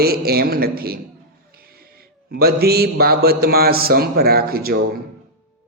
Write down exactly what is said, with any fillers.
એમ નથી. બધી બાબતમાં સંપ રાખજો.